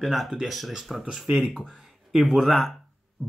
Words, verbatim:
campionato di essere stratosferico e vorrà